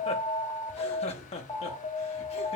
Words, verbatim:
(no speech)